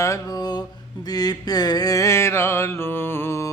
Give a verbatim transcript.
দ্বীপের আলো।